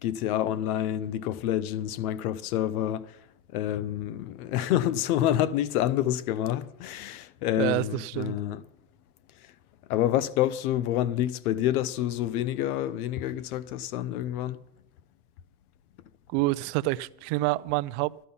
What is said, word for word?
G T A Online, League of Legends, Minecraft-Server ähm, und so, man hat nichts anderes gemacht. Ähm, ja, das stimmt. Äh, aber was glaubst du, woran liegt es bei dir, dass du so weniger, weniger gezockt hast dann irgendwann? Gut, das hat, ich nehme mal an, Haupt